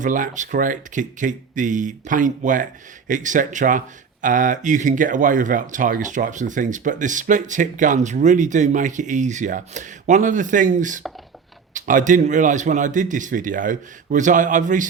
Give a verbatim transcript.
overlaps correct, keep, keep the paint wet, et cetera, uh, you can get away without tiger stripes and things. But the split tip guns really do make it easier. One of the things I didn't realise when I did this video was I, I've recently